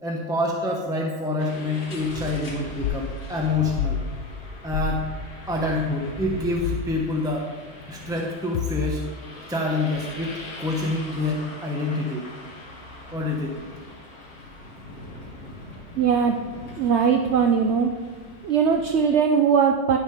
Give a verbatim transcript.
and past of rainforest make each childhood become emotional and adulthood. It gives people the strength to face challenges with questioning their identity. What do you think? Yeah, right one, you know. You know, children who are